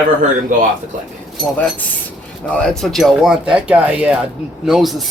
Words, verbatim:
Never heard him go off the cliff. Well, that's, no, that's what y'all want. That guy, yeah, knows the